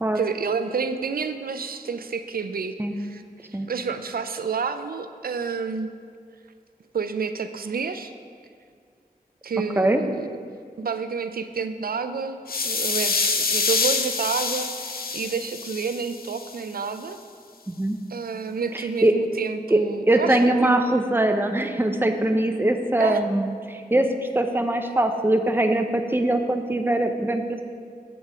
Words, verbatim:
Quer dizer, ele é um bocadinho pequenininho, mas tem que ser Q B. Sim, sim. Mas pronto, faço, lavo, hum, depois meto a cozer, que okay. basicamente tipo dentro da água, eu meto o arroz, meto a água e deixo a cozer, nem toco, nem nada. Uhum. Uh, meto o mesmo tempo. Eu, eu tenho uma arrozeira, eu sei que para mim esse, esse processo é mais fácil. Eu carrego na patilha, ele quando tiver, vem para